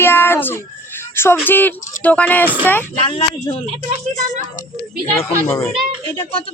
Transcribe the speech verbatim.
পেঁয়াজ সবজির দোকানে এসছে লাল লাল ঝোল এরকম ভাবে এটা কত